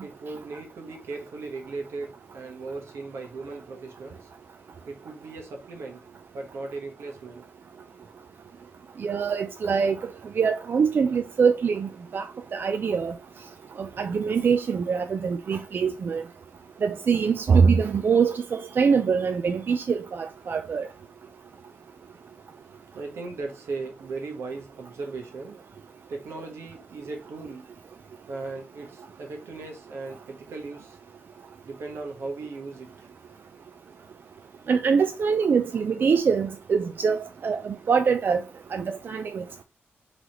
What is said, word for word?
It would need to be carefully regulated and overseen by human professionals. It could be a supplement, but not a replacement. Yeah, it's like we are constantly circling back of the idea of augmentation rather than replacement. That seems to be the most sustainable and beneficial path forward. I think that's a very wise observation. Technology is a tool, and its effectiveness and ethical use depend on how we use it. And understanding its limitations is just as important as understanding its